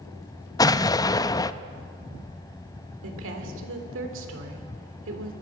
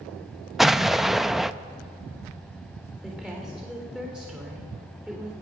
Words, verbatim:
Then pass to the third story. It will